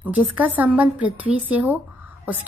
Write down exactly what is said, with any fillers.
जिसका संबंध पृथ्वी से हो उसके